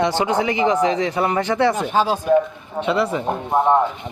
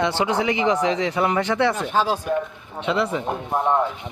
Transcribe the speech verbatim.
ছোট ছেলে কি করছে? ওই যে সালাম ভাইয়ের সাথে আছে, সাথে আছে, সাথে আছে।